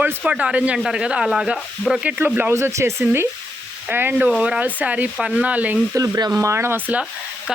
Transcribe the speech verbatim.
Gold spot orange అంటారు కదా, అలాగా బ్రొకెట్లో బ్లౌజ్ వచ్చేసింది. అండ్ ఓవరాల్ శారీ పన్నా లెంగ్తులు బ్రహ్మాండం, అసలు